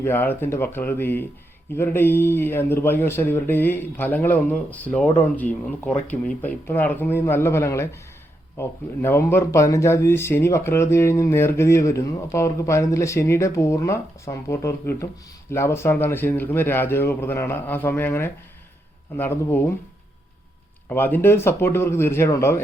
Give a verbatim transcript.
വ്യാഴത്തിൻ്റെ വക്രഗതി ഇവരുടെ ഈ നിർഭാഗ്യവശാൽ ഇവരുടെ ഈ ഫലങ്ങളെ ഒന്ന് സ്ലോ ഡൗൺ ചെയ്യും, ഒന്ന് കുറയ്ക്കും. ഇപ്പം ഇപ്പം നടക്കുന്ന ഈ നല്ല ഫലങ്ങളെ നവംബർ പതിനഞ്ചാം തീയതി ശനി വക്രഗതി കഴിഞ്ഞ് നേർഗതിയിൽ വരുന്നു. അപ്പോൾ അവർക്ക് പതിനഞ്ചിലെ ശനിയുടെ പൂർണ്ണ സപ്പോർട്ട് അവർക്ക് കിട്ടും. ലാഭസ്ഥാനത്താണ് ശനി നിൽക്കുന്നത്, രാജയോഗപ്രദനാണ്. ആ സമയം അങ്ങനെ നടന്നു പോകും. അപ്പോൾ അതിൻ്റെ ഒരു സപ്പോർട്ട് ഇവർക്ക് തീർച്ചയായിട്ടും ഉണ്ടാകും.